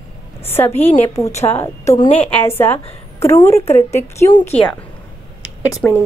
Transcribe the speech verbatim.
सभी ने पूछा, तुमने ऐसा क्रूर कृत्य क्यों किया? It's meaning